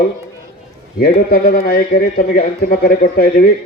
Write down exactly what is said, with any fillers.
ಎರಡು ತಂಡದ ನಾಯಕರೇ ತಮಗೆ ಅಂತಿಮ ಕರೆ ಕೊಡ್ತಾ ಇದ್ದೀವಿ.